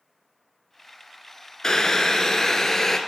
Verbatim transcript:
(no speech)